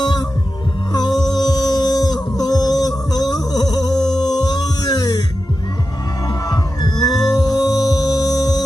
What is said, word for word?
(no speech)